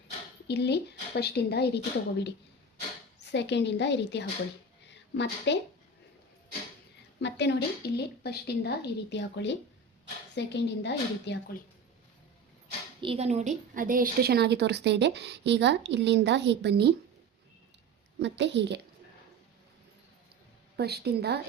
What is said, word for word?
ಇಲ್ಲಿ ಫಸ್ಟಿಂದ ಈ ರೀತಿ ತೊಗೋಬಿಡಿ, ಸೆಕೆಂಡಿಂದ ಈ ರೀತಿ ಹಾಕೊಳ್ಳಿ, ಮತ್ತೆ ಮತ್ತೆ ನೋಡಿ ಇಲ್ಲಿ ಫಸ್ಟಿಂದ ಈ ರೀತಿ ಹಾಕೊಳ್ಳಿ, ಸೆಕೆಂಡಿಂದ ಈ ರೀತಿ ಹಾಕೊಳ್ಳಿ. ಈಗ ನೋಡಿ ಅದೇ ಎಷ್ಟು ಚೆನ್ನಾಗಿ ತೋರಿಸ್ತಾ ಇದೆ. ಈಗ ಇಲ್ಲಿಂದ ಹೀಗೆ ಬನ್ನಿ, ಮತ್ತು ಹೀಗೆ ಫಸ್ಟಿಂದ